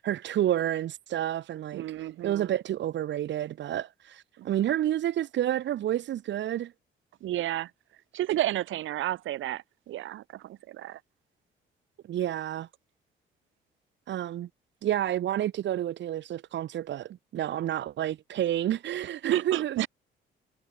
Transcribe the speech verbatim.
her tour and stuff, and, like, it was a Mhm. bit too overrated, but, I mean, her music is good, her voice is good. Yeah. She's a good entertainer, I'll say that. Yeah, I'll definitely say that. Yeah. Um, yeah, I wanted to go to a Taylor Swift concert, but no, I'm not, like, paying